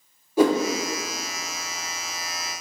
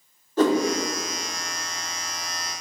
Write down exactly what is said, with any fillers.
(no speech)